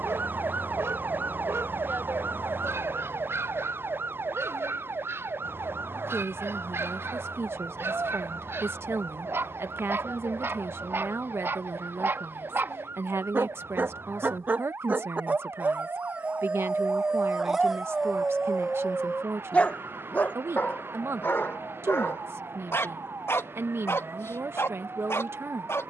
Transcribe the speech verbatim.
Daisy, who loved his features as friend, Miss Tillman, at Catherine's invitation, now read the letter likewise, and having expressed also her concern and surprise, began to inquire into Miss Thorpe's connections and fortune. A week, a month, two months, need be, and meanwhile your strength will return.